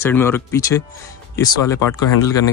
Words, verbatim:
side में और एक पीछे इस वाले पार्ट को हैंडल करने